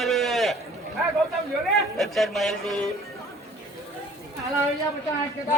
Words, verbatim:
Lên trên mà em gì?